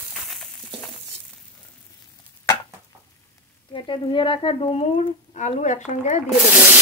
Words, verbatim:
কেটে ধুয়ে রাখা ডুমুর আলু একসঙ্গে দিয়ে দেবো।